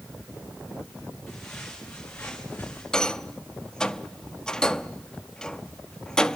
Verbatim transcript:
(no speech)